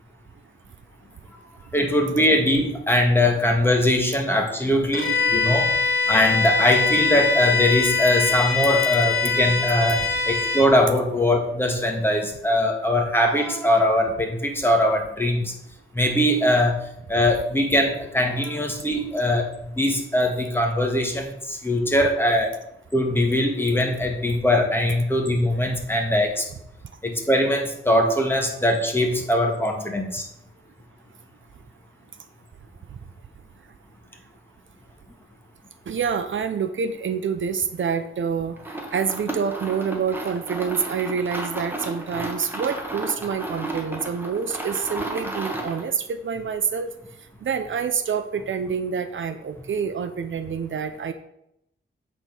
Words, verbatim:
It would be a deep and uh, conversation, absolutely, you know. And I feel that uh, there is uh, some more uh, we can uh, explore about what the strength is, uh, our habits, or our benefits, or our dreams. Maybe uh, uh, we can continuously uh, these uh, the conversation future uh, to delve even uh, deeper into the moments and ex- experiments, thoughtfulness that shapes our confidence. Yeah, I'm looking into this that uh, as we talk more about confidence, I realize that sometimes what boosts my confidence the most is simply being honest with my myself. When I stop pretending that I'm okay or pretending that I